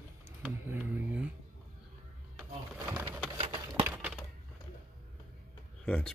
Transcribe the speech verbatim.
There we go. That's